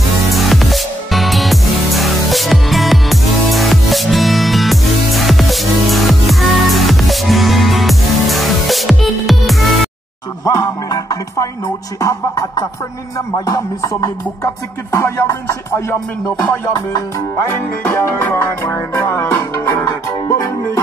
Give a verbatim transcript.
Me find out she have a at a friend in a Miami, so me book a ticket flyer and she hire me, no fire me. Find me, girl, one, one, one.